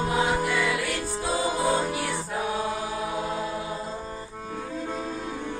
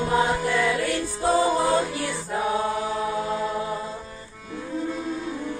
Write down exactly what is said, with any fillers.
материнського гнізда.